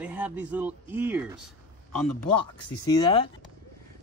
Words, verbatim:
They have these little ears on the blocks. You see that?